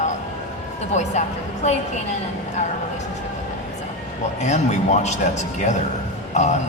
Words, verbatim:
the voice actor who played Kanan and our relationship with him. So. Well, and we watched that together. Uh,